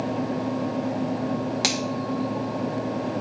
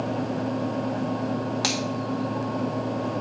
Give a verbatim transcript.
(no speech)